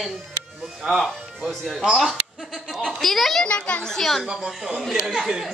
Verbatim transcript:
Ah, vos decías. Oh. Tírale una canción.